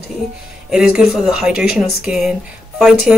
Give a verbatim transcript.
It is good for the hydration of skin, fighting